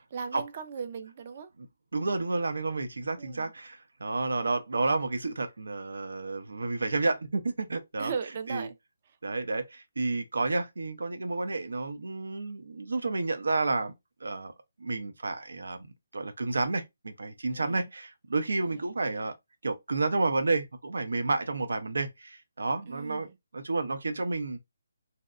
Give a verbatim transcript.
Làm nên Học con người mình, có đúng không? ừm, đúng rồi, đúng rồi, làm nên con mình, chính xác, chính xác. Ừm. Đó, đó, đó, đó là một cái sự thật, ờ, mà mình phải chấp nhận. Đó, Ừ, đúng thì rồi. đấy, đấy, thì có nha, thì có những cái mối quan hệ nó cũng giúp cho mình nhận ra là, ờ, mình phải, ờm, gọi là, cứng rắn này, mình phải chín chắn này. Ừm. Đôi khi mà mình Ừm. cũng phải, ờ, kiểu, cứng rắn trong vài vấn đề và cũng phải mềm mại trong một vài vấn đề. Đó, nó nó Ừm. nói chung là nó khiến cho mình